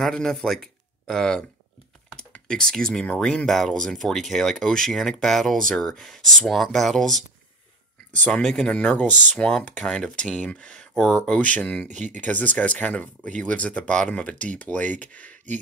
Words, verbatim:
not enough, like, uh, excuse me, marine battles in forty K, like oceanic battles or swamp battles. So I'm making a Nurgle swamp kind of team, or ocean, he, because this guy's kind of, he lives at the bottom of a deep lake,